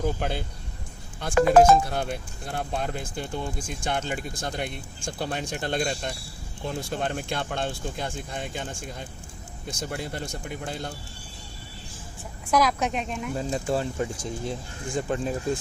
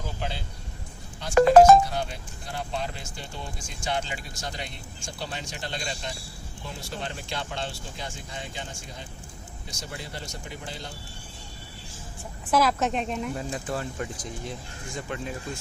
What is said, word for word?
को पड़े। आज की जनरेशन ख़राब है। अगर आप बाहर भेजते हो तो वो किसी चार लड़कियों के साथ रहेगी, सबका माइंड सेट अलग रहता है, कौन उसके बारे में क्या पढ़ा है, उसको क्या सिखाया है क्या ना सिखाया है। इससे बढ़िया पहले उससे बड़ी पढ़ाई लाओ। सर आपका क्या कहना है? बनना तो अनपढ़ चाहिए, जिसे पढ़ने का कोई